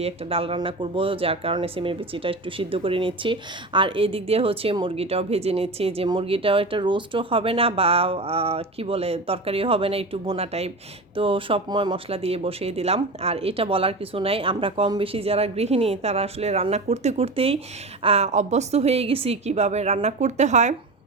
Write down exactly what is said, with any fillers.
একটা ডাল রান্না করব, যার কারণে সিমের বিচিটা একটু সিদ্ধ করে নিচ্ছি। আর এই দিক দিয়ে হচ্ছে মুরগিটাও ভেজে নিচ্ছি, যে মুরগিটাও একটা রোস্টও হবে না বা কি বলে তরকারিও হবে না, একটু ভুনা টাইপ। তো সব মশলা দিয়ে বসিয়ে দিলাম। আর এটা বলার কিছু নাই, আমরা কম বেশি যারা গৃহিণী তারা আসলে রান্না করতে করতেই অভ্যস্ত হয়ে গেছি কিভাবে রান্না করতে হয়।